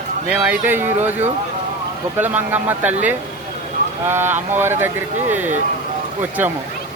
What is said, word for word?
మేమైతే ఈరోజు గుబ్బల మంగమ్మ తల్లి అమ్మవారి దగ్గరికి వచ్చాము.